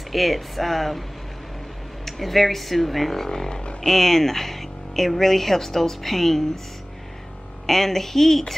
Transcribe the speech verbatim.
It's um, it's very soothing, and it really helps those pains. And the heat